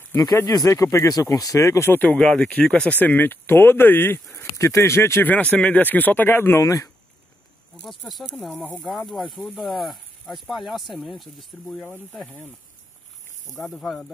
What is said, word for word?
Não quer dizer que eu peguei seu conselho, que eu soltei o gado aqui com essa semente toda aí. Que tem gente vendo a semente dessa aqui, não solta gado não, né? Algumas pessoas que não, mas o gado ajuda a espalhar a semente, a distribuir ela no terreno. O gado vai andar.